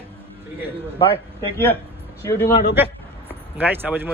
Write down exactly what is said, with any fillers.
ठीक है, bye, take care, C you demand, okay guys. अब